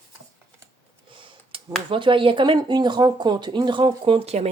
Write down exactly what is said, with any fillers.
Mouvement, tu vois, il y a quand même une rencontre, une rencontre qui amène